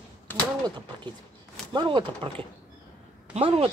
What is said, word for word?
Marunga tapakit. Marunga tapake. Marunga